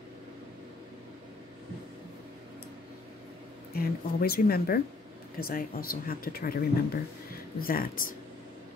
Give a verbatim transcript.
And always remember, because I also have to try to remember, that